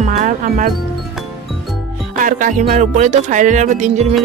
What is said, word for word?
মা আমার আর কাকিমার উপরে তো ফায়ারের আমরা তিনজন মিলে